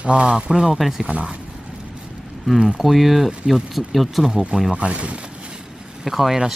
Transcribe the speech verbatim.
ああ、これが分かりやすいかな。うん、こういうよっつ、よっつの方向に分かれてる。で、可愛らしい。